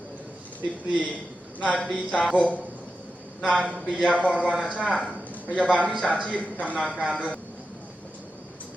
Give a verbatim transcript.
สิบสี่นายปรีชาหกนางปิยาพรวรรณชาติพยาบาลวิชาชีพชำนาญการโรง